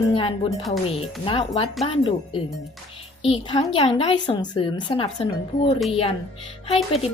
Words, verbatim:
งานบุญพเวทณวัดบ้านดูกอึ่งอีกทั้งยังได้ส่งเสริมสนับสนุนผู้เรียนให้ปฏิ